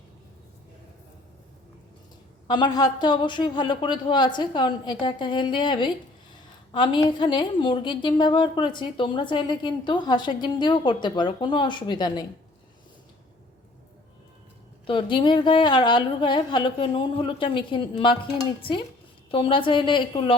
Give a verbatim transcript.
আমার হাতটা অবশ্যই ভালো করে ধোয়া আছে, কারণ এটা একটা হেলদি হ্যাবিট। আমি এখানে মুরগির ডিম ব্যবহার করেছি, তোমরা চাইলে কিন্তু হাঁসের ডিম দিয়েও করতে পারো, কোনো অসুবিধা নেই। তো ডিমের গায়ে আর আলুর গায়ে ভালো করে নুন হলুদটা মেখে মাখিয়ে নিচ্ছি। তোমরা চাইলে একটু